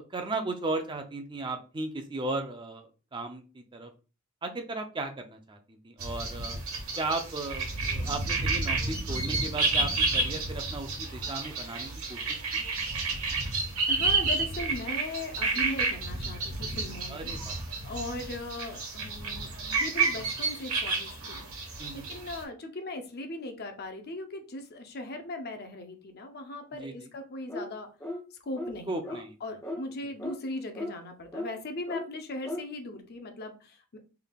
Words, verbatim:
करना कुछ और चाहती थीं, आप थीं किसी और अ, काम की तरफ। आखिरकार आप क्या करना चाहती थीं? और क्या आप अ, आपने फिर ये नौकरी छोड़ने के बाद क्या आपने करियर फिर अपना उसी दिशा में बनाने की कोशिश की? हाँ, दरअसल मैं अभिनय करना चाहती थी फ़िल्मों में अरे वाह! और उम, ये मेरी बचपन से ख्वाहिश थी। हुँ, हुँ। लेकिन अ, चूँकि मैं इसलिए भी नहीं कर पा रही थी क्योंकि जिस शहर में मैं रह रही थी ना, वहाँ पर जी, जी। इसका कोई ज़्यादा स्कोप नहीं स्कोप था नहीं था। और मुझे जी। दूसरी जगह जाना पड़ता। वैसे भी मैं अपने शहर से ही दूर थी मतलब म